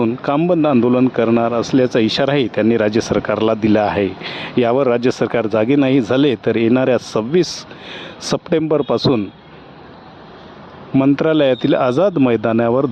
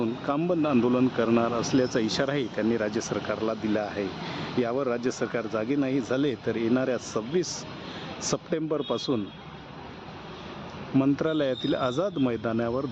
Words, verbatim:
काम बंद आंदोलन करणार असल्याचा इशाराही त्यांनी राज्य सरकारला दिला आहे। यावर राज्य सरकार जागे नाही झाले तर येणाऱ्या सव्वीस सप्टेंबरपासून मंत्रालयातील आझाद मैदानावर